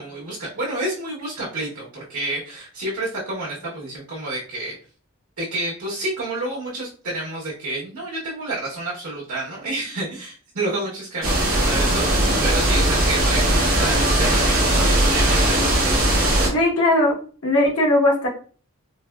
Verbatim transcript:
muy busca, bueno, es muy busca pleito, porque siempre está como en esta posición como de que, de que, pues sí, como luego muchos tenemos de que, no, yo tengo la razón absoluta, ¿no? Y luego muchos caemos en eso, pero sí, es que no hay nada. Sí, claro, de hecho luego hasta